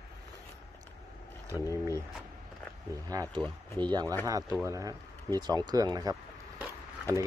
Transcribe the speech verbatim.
ตัวนี้มีมีห้าตัวมีอย่างละห้าตัวนะฮะมีสองเครื่องนะครับอันนี้